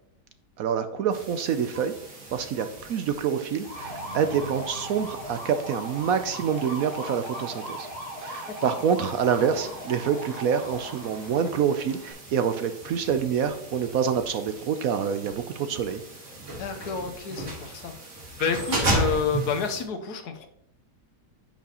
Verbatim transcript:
Alors la couleur foncée des feuilles, parce qu'il y a plus de chlorophylle, aide les plantes sombres à capter un maximum de lumière pour faire la photosynthèse. Par D'accord. contre, à l'inverse, les feuilles plus claires ont souvent moins de chlorophylle et reflètent plus la lumière pour ne pas en absorber trop car euh, il y a beaucoup trop de soleil. D'accord, ok, c'est pour ça. Bah écoute, euh, bah merci beaucoup, je comprends.